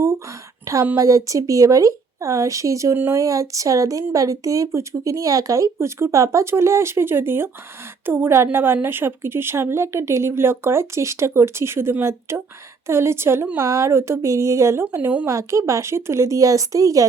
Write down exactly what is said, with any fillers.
ঠাম্মা যাচ্ছে বিয়েবাড়ি, সেই জন্যই আজ সারাদিন বাড়িতে পুচকুকে নিয়ে একাই। পুচকুর পাপা চলে আসবে যদিও, তবু রান্না বান্না সব কিছু সামলে একটা ডেলি ব্লগ করার চেষ্টা করছি শুধুমাত্র। তাহলে চলো, মা আর ও তো বেরিয়ে গেল, মানে ও মাকে বাসে তুলে দিয়ে আসতেই গেল।